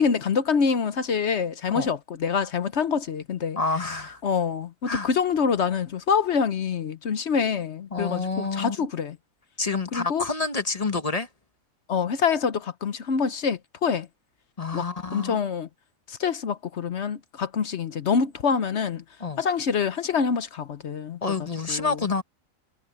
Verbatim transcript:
근데 감독관님은 사실 잘못이 어. 없고 내가 잘못한 거지. 근데 아, 어, 또 그 정도로 나는 좀 소화불량이 좀 심해. 그래가지고 어, 자주 그래. 지금 다 그리고 컸는데 지금도 그래? 어, 회사에서도 가끔씩 한 번씩 토해. 막 아, 엄청 스트레스 받고 그러면 가끔씩 이제 너무 토하면은 어, 화장실을 한 시간에 한 번씩 가거든. 어이구, 그래가지고 심하구나.